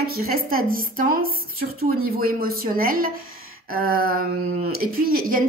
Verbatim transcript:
qui reste à distance, surtout au niveau émotionnel. Euh, et puis, il y a une